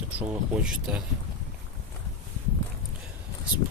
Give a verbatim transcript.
Якщо ви хочете